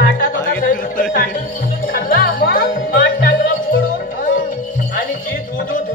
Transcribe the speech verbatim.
खाल्ला मग माठ टाकला फोडून आणि जी दूध